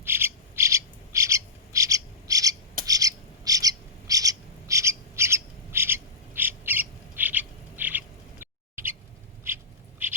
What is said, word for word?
(no speech)